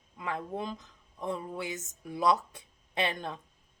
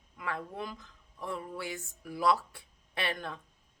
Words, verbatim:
my womb always locked and uh,